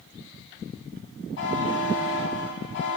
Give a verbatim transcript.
(no speech)